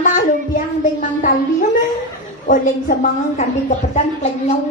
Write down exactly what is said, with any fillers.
Ma lumpiang ding mang tali. Ôi lên sa măng cắn đi gặp tan lạnh nhau.